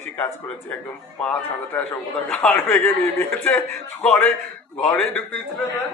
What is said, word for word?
বেশি কাজ করেছে, একদম পাঁচ হাজার টাকা সম্পদ ঘাড় ভেঙে নিয়ে নিয়েছে। ঘরে ঘরে ঢুকতে দিচ্ছিল না।